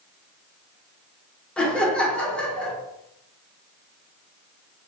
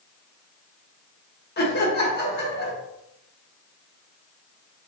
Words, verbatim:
(no speech)